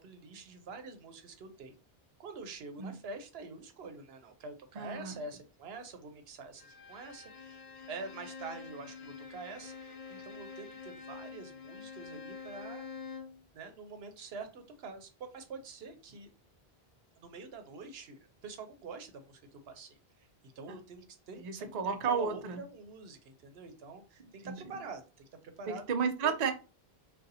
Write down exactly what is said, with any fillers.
playlist de várias músicas que eu tenho. Quando eu chego hum. na festa, eu escolho, né? Não, eu quero tocar ah. essa, essa com essa, eu vou mixar essa com essa. É, mais tarde eu acho que vou tocar essa. Então eu tento ter várias músicas ali pra, né, no momento certo eu tocar. Mas pode ser que no meio da noite o pessoal não goste da música que eu passei. Então eu tenho que ter, e você coloca ter outra. outra música, entendeu? Então tem que estar preparado, tem que estar preparado. Tem que ter uma estratégia.